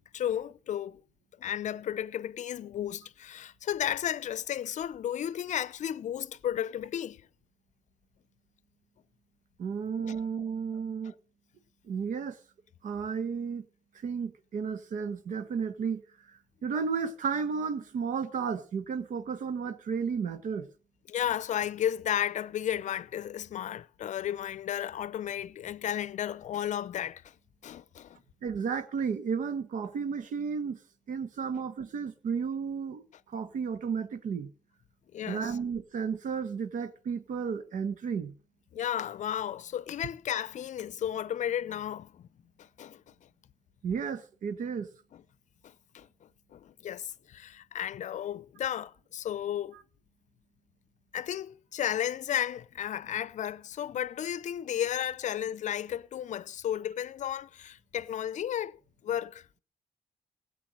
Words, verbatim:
True, to and uh, productivity is boost. So that's interesting. So do you think actually boost productivity? Mm, yes, I think in a sense, definitely. You don't waste time on small tasks. You can focus on what really matters. Yeah, so I guess that a big advantage is smart uh, reminder, automate, uh, calendar, all of that. Exactly. Even coffee machines in some offices brew coffee automatically. Yes. Then sensors detect people entering. Yeah, wow. So even caffeine is so automated now. Yes, it is. Yes. And uh, the so I think challenge and uh, at work. So, but do you think there are challenge like uh, too much? So depends on technology at work.